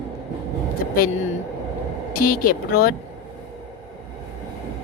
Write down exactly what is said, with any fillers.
จะเป็นที่เก็บรถ